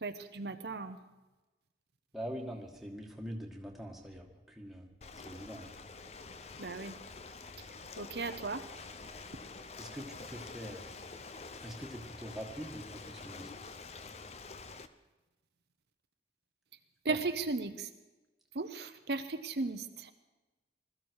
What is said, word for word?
Peut être du matin, hein. Bah oui, non, mais c'est mille fois mieux d'être du matin, hein, ça, y a aucune. C'est évident. Bah oui. Ok, à toi. Est-ce que tu préfères. Est-ce que tu es plutôt rapide ou professionnel? Perfectionniste. Ouf, perfectionniste.